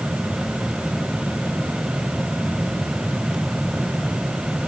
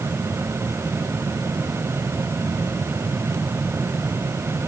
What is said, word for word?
(no speech)